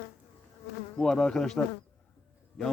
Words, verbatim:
Bu arada arkadaşlar